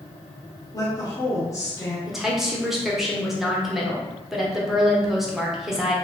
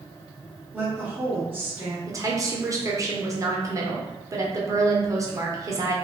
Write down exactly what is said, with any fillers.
Let the whole stand. The typed superscription was non-committal, but at the Berlin postmark, his eye